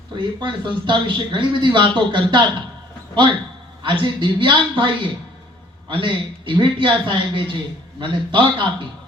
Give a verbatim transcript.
તો એ પણ સંસ્થા વિશે ઘણી બધી વાતો કરતા હતા. પણ આજે દિવ્યાંગ ભાઈએ અને ટીવેટિયા સાહેબે જે મને તક આપી